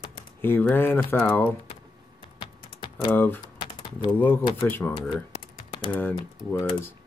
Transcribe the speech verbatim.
he ran afoul of the local fishmonger and was